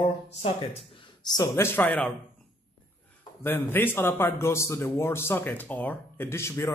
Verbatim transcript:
wall socket. So let's try it out. Then this other part goes to the wall socket or a distributor